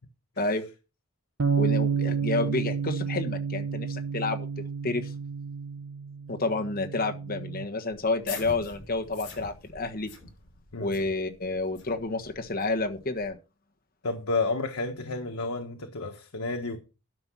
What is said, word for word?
أيوه. ون يعني بيعكسوا بحلمك، يعني أنت نِفْسك تلعب وتحترف، وطبعًا تلعب يعني مثلًا سواء أنت أهلاوي أو زملكاوي طبعًا تلعب في الأهلي و إمم. وتروح بمصر كأس العالم وكده يعني. طب عمرك حلمت الحلم اللي هو إن أنت بتبقى في نادي و